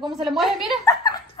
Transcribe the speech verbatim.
¿Cómo se le mueve? Mira.